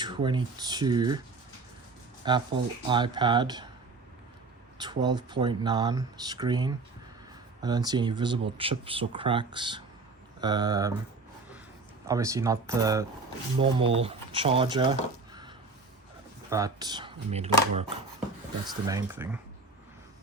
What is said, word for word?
twenty-two, Apple iPad, twelve point nine screen. I don't see any visible chips or cracks. Um, obviously not the normal charger, but I mean it'll work. That's the main thing.